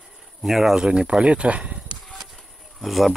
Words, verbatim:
Ни разу не полито. Забыл.